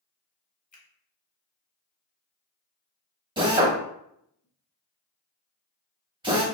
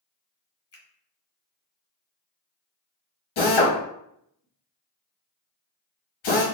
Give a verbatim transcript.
(no speech)